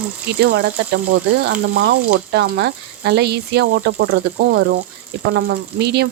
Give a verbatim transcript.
முக்கிட்டு வடை தட்டும் போது அந்த மாவு ஒட்டாமல் நல்லா ஈஸியாக ஓட்டை போடுறதுக்கும் வரும். இப்போ நம்ம மீடியம்